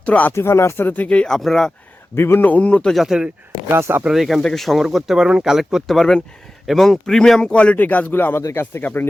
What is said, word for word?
তো আতিফা নার্সারি থেকেই আপনারা বিভিন্ন উন্নত জাতের গাছ আপনারা এখান থেকে সংগ্রহ করতে পারবেন, কালেক্ট করতে পারবেন এবং প্রিমিয়াম কোয়ালিটির গাছগুলো আমাদের কাছ থেকে আপনি